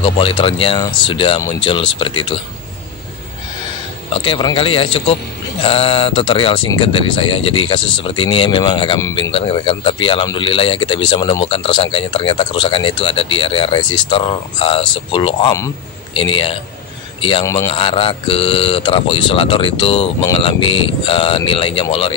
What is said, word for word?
Komputernya sudah muncul seperti itu. Oke, barangkali ya cukup uh, tutorial singkat dari saya. Jadi kasus seperti ini memang agak membingungkan, tapi alhamdulillah ya kita bisa menemukan tersangkanya. Ternyata kerusakan itu ada di area resistor uh, sepuluh ohm ini ya, yang mengarah ke trafo isolator itu mengalami uh, nilainya molor.